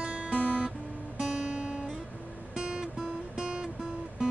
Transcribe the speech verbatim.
(no speech)